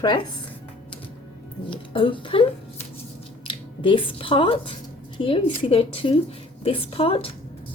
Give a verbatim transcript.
press, you open this part here. You see there are two, this part